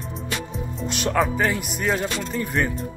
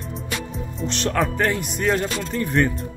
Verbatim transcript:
a terra em si já contém vento.